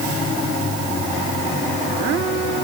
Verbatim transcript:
(no speech)